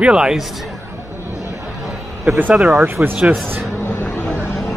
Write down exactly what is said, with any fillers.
realized that this other arch was just